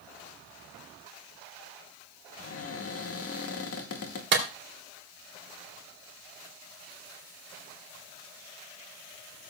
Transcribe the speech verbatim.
(no speech)